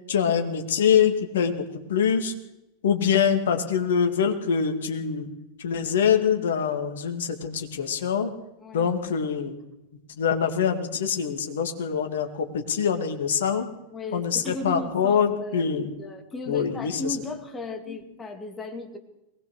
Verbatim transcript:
tu as un métier qui paye beaucoup plus, ou bien parce qu'ils veulent que tu, tu les aides dans une certaine situation. Oui. Donc, euh, la vraie amitié, c'est lorsque on est encore petit, on est innocent, oui, on ne sait pas encore que... Qui nous donnent oui, oui, d'autres, des, des amis de